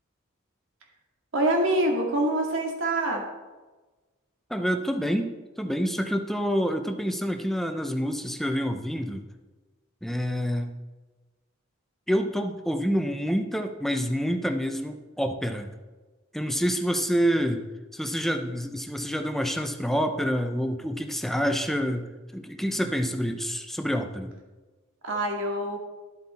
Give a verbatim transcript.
Oi, amigo, como você está? Ah, velho, eu tô bem, tô bem, só que eu tô, eu tô pensando aqui na- nas músicas que eu venho ouvindo. Eu tô ouvindo muita, mas muita mesmo, ópera. Eu não sei se você, se você já, se você já deu uma chance para ópera, ou o que que você acha? O que, o que que você pensa sobre isso, sobre ópera? Ai, eu